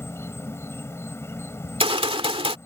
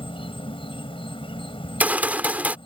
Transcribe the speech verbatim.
(no speech)